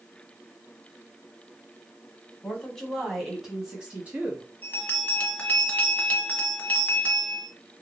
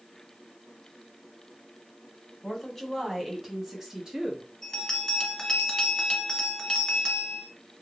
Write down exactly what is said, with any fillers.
fourth of July, eighteen sixty-two.